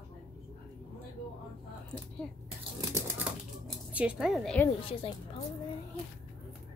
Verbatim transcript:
Here. She was playing with the earlier. She was like, pulling that here.